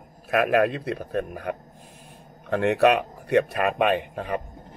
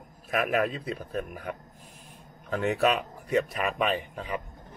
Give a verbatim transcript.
ชาร์จแล้ว ยี่สิบเปอร์เซ็นต์ นะครับอันนี้ก็เสียบชาร์จไปนะครับ